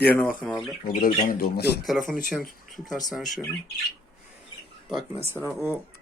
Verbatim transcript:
Diğerine bakayım abi. O burada bir tane dolmaz. Yok, telefonu içine tutarsan şöyle. Bak mesela o